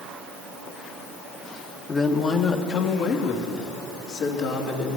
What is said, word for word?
Then why not come away with it? Said David.